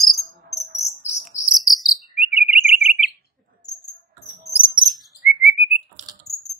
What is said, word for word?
(no speech)